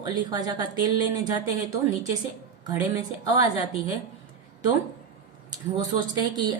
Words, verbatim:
अली ख्वाजा का तेल लेने जाते हैं तो नीचे से घड़े में से आवाज आती है, तो वो सोचते हैं कि